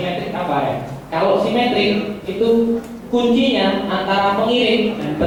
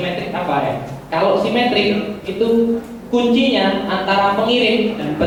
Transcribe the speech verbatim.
Simetrik apa ya? Kalau simetrik itu kuncinya antara pengirim dan